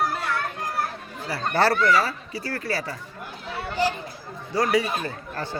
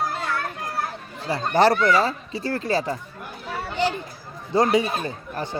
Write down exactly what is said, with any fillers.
दहा रुपयाला किती विकले आता? दोन ढे विकले असं.